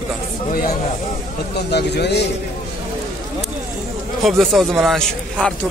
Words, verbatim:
Bo'yanga. Xotdan dagi joyi. Xo'p, do'stlar, mana shu har